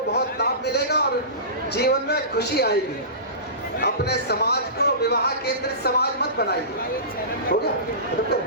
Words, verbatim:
बहुत लाभ मिलेगा और जीवन में खुशी आएगी। अपने समाज को विवाह केंद्रित समाज मत बनाइए। हो गया?